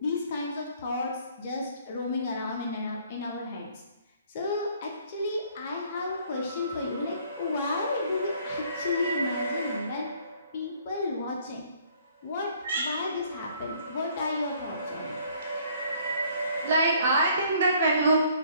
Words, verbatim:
these kinds of thoughts just roaming around in our, in our heads. So actually I have a question for you, like why do we actually imagine when people watching? What, why this happened? What are your thoughts on it? Like, I think that when you